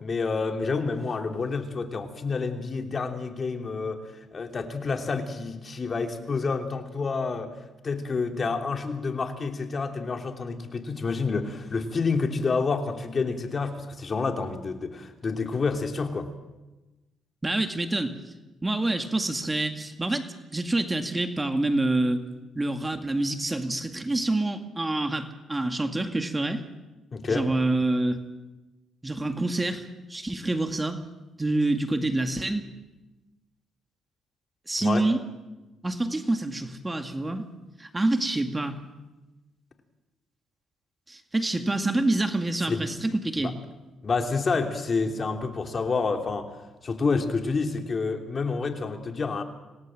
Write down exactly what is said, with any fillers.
Mais, euh, mais j'avoue, même moi, le LeBron James, tu vois, t'es en finale N B A, dernier game, euh, euh, t'as toute la salle qui, qui va exploser en même temps que toi. euh, Peut-être que t'es à un shoot de marquer, et cetera. T'es le meilleur joueur de ton équipe et tout. T'imagines le, le feeling que tu dois avoir quand tu gagnes, et cetera. Je pense que ces gens-là, t'as envie de, de, de découvrir, c'est sûr, quoi. Bah ouais, tu m'étonnes. Moi, ouais, je pense que ce serait. Bah, en fait, j'ai toujours été attiré par même euh, le rap, la musique, ça. Donc, ce serait très sûrement un rap, un chanteur que je ferais. Ok. Genre, euh, genre un concert. Je kifferais voir ça de- du côté de la scène. Ouais. Sinon, un sportif, moi, ça me chauffe pas, tu vois. Ah, en fait, je sais pas. En fait, je sais pas. C'est un peu bizarre comme question après. C'est C'est très Bah, compliqué. bah c'est ça, et puis c'est c'est un peu pour savoir, euh, enfin, surtout, ouais, ce que je te dis, c'est que même en vrai, tu as envie de te dire, hein,